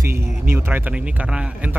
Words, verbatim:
si New Triton ini karena